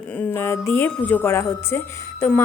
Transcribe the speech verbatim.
দিয়ে পুজো করা হচ্ছে। তো